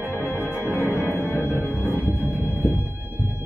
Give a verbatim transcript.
(no speech)